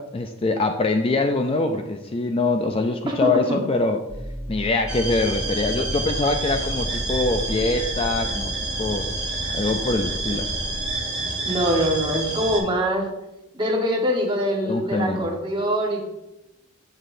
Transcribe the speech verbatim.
este, aprendí algo nuevo, porque sí, no, o sea, yo escuchaba eso, pero ni idea a qué se refería. Yo, yo pensaba que era como tipo fiesta, como tipo algo por el estilo. No, no, no, es como más de lo que yo te digo, del, Ok. del acordeón y